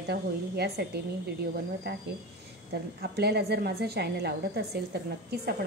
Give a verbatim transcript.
होईल यासाठी मी व्हिडिओ बनवत आहे। तर आपल्याला जर माझं चॅनल आवडत असेल तर नक्कीच आपण